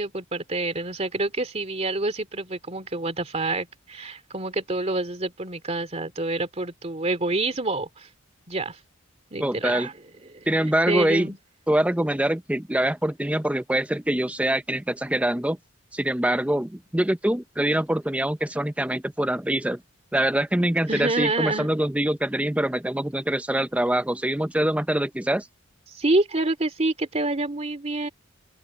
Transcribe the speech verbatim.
por parte de Eren. O sea, creo que sí vi algo así, pero fue como que, what the fuck, como que todo lo vas a hacer por mi casa, todo era por tu egoísmo. Ya, literal. Total. Sin embargo, hey, Pero, te voy a recomendar que la veas por ti misma porque puede ser que yo sea quien está exagerando. Sin embargo, yo que tú le di una oportunidad, aunque sea únicamente por las risas. La verdad es que me encantaría seguir conversando contigo, Catherine, pero me tengo que regresar al trabajo. Seguimos charlando más tarde, quizás. sí, claro que sí, que te vaya muy bien.